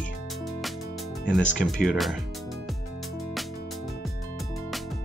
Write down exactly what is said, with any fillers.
in this computer.